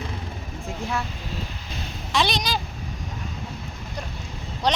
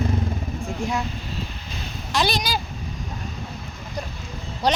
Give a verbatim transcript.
Sige ha. Ali na. Wala